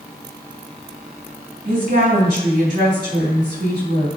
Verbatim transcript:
His gallantry addressed her in sweet look.